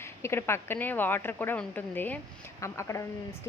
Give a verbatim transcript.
ఇక్కడ పక్కనే వాటర్ కూడా ఉంటుంది. అక్కడ